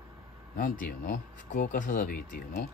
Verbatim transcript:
なんていうの、福岡サザビーっていうの